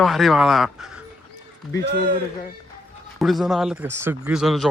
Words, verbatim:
अरे बाळा बीच वगैरे काय पुढे जण आलेत का सगळे जण